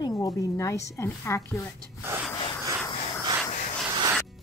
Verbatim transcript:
will be nice and accurate.